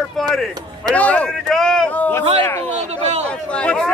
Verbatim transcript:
fighting. Are you no. ready to go? No. What's right that? below the belt. What's